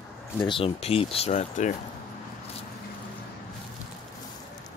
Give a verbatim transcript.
There's some peeps right there.